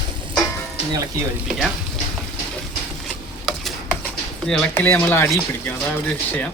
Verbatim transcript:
ഇനി ഇളക്കി യോജിപ്പിക്കാം. ഇത് ഇളക്കിലേ നമ്മൾ അടിയിൽ പിടിക്കും, അതാ ഒരു വിഷയം.